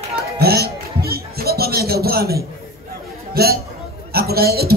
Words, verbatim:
Eh, sebab apa yang kau buat me? Eh, aku dah itu